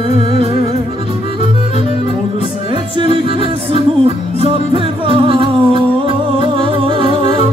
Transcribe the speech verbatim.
Od sreće mi pesmu zapevao.